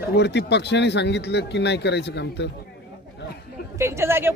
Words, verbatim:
वरती पक्षाने सांगितलं की नाही करायचं काम, तर त्यांच्या जागेवर